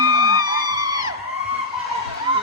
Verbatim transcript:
(no speech)